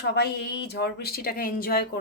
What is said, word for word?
সবাই এই ঝড় বৃষ্টিটাকে এনজয় করো।